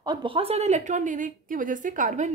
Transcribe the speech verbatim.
और बहुत ज़्यादा इलेक्ट्रॉन लेने की वजह से कार्बन